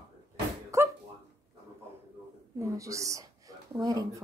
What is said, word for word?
Come. They were just waiting for